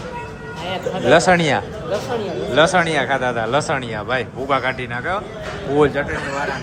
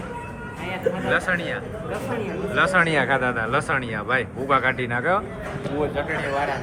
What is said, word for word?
લસણિયા લસણિયા ખાતા હતા લસણિયા ભાઈ ભૂકા કાઢી નાખ્યો ફૂલ ચટણી વાળા